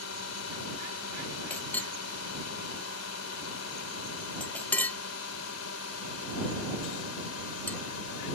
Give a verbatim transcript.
(no speech)